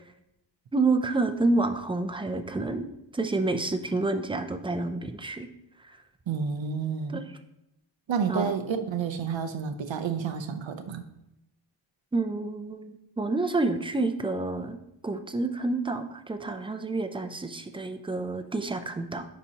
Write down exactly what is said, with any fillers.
部落客跟网红，还有可能这些美食评论家都带到那边去。嗯，对，那你对越南旅行还有什么比较印象深刻的吗？嗯，我那时候有去一个古芝坑道吧，就它好像是越战时期的一个地下坑道。